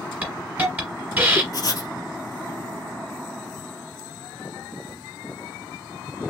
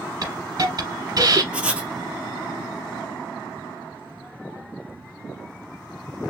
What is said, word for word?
(no speech)